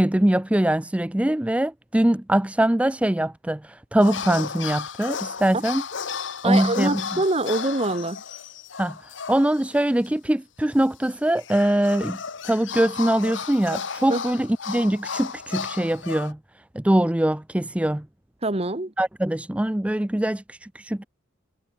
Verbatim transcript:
yedim yapıyor yani sürekli ve dün akşam da şey yaptı. Tavuk tantuni yaptı. İstersen Ay onu şey yapayım. anlatsana olur valla. Ha, onun şöyle ki püf, püf noktası e, tavuk göğsünü alıyorsun ya çok böyle ince ince küçük küçük şey yapıyor. e, Doğruyor, kesiyor Tamam. arkadaşım. Onun böyle güzelce küçük küçük